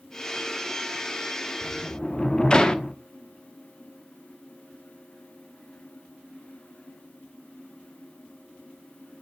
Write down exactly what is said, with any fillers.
(no speech)